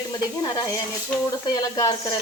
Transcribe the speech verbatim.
मध्ये घेणार आहे आणि थोडंसं याला गार करायला